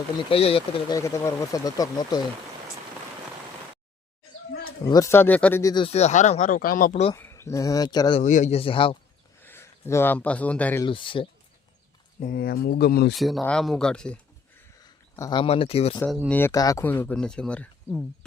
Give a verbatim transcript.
તમે કહીએ એકત્રીસ તારીખે તમારો વરસાદ હતો કે નહોતો એમ. વરસાદે કરી દીધું છે સારામાં સારું કામ આપણું ને અત્યારે વહી જશે હાવ. જો આમ પાછું અંધારેલું જ છે ને આમ ઉગમણું છે ને આમ ઉગાડ છે. આમાં નથી વરસાદ ને એક આખું પણ નથી અમારે